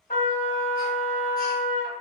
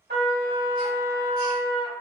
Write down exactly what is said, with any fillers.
(no speech)